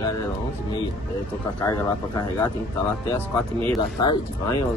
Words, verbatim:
Galera, onze e meia. Eu tô com a carga lá pra carregar, tem que estar lá até as quatro e meia da tarde. Vai,